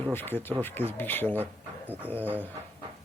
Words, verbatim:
Трошки, трошки збільшена